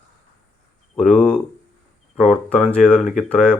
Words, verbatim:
ഒരു പ്രവർത്തനം ചെയ്താൽ എനിക്ക് ഇത്ര